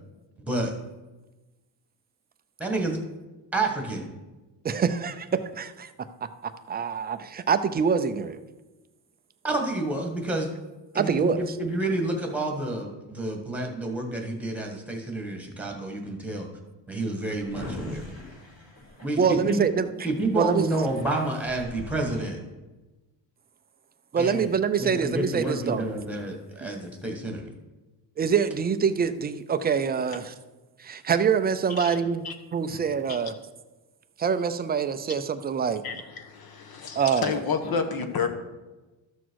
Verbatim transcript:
but that nigga's African. I think he was ignorant. I don't think he was because I think he was. If, if you really look up all the the the work that he did as a state senator in Chicago, you can tell that he was very much aware. We, well, if, let me say, let, people well, let me know Obama as the president. But let me, but let me say this. Let me say this though. As a state senator, is there? Do you think it? Do you, okay. Uh, have you ever met somebody who said? Uh, have you ever met somebody that said something like? Uh, hey, what's up, you dirt?